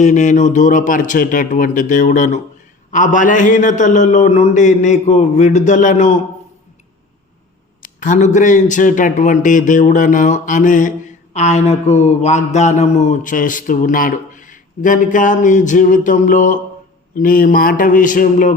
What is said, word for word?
నేను దూరపరిచేటటువంటి దేవుడను. ఆ బలహీనతలలో నుండి నీకు విడుదలను అనుగ్రహించేటటువంటి దేవుడను అనే ఆయనకు వాగ్దానము చేస్తూ ఉన్నాడు. కనుక నీ జీవితంలో నీ మాట విషయంలో